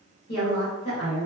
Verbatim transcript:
Yeah, lots of other